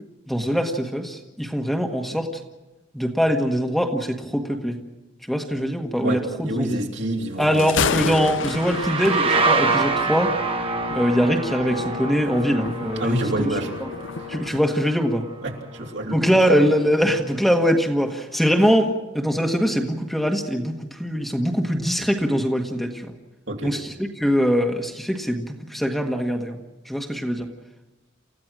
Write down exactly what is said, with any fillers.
dans The Last of Us, ils font vraiment en sorte de pas aller dans des endroits où c'est trop peuplé. Tu vois ce que je veux dire ou pas? Où il y a Ouais, trop de et où ils zombies. esquivent, ils vont. Alors que dans The Walking Dead, je crois, épisode trois, euh, il y a Rick qui arrive avec son poney en ville, hein, Ah euh, oui, je qui vois tombe l'image. sur. Tu, tu vois ce que je veux dire ou pas? Ouais, je vois le. Donc là, euh, là, là, là, donc là, ouais, tu vois. C'est vraiment. Dans The Last of Us, c'est beaucoup plus réaliste et beaucoup plus. Ils sont beaucoup plus discrets que dans The Walking Dead, tu vois. Ok. Donc ce qui fait que, euh, ce qui fait que c'est beaucoup plus agréable à regarder, hein. Tu vois ce que tu veux dire?